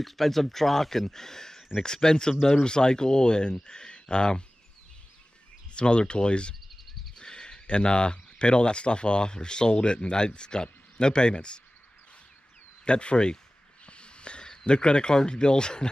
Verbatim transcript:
expensive truck and an expensive motorcycle and um, some other toys, and uh, paid all that stuff off or sold it, and I just got no payments, debt free, no credit card bills.